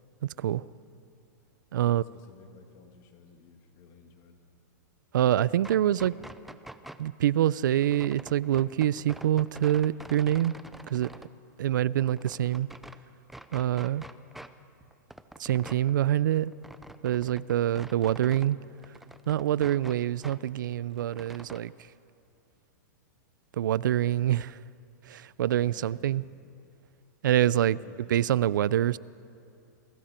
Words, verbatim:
That's cool. Uh, Specific like films or shows that you've really enjoyed? uh, I think there was like people say it's like low-key a sequel to Your Name because it it might have been like the same uh same team behind it, but it's like the the Wuthering, not Wuthering Waves, not the game, but it was like the Wuthering, Wuthering something, and it was like based on the weather.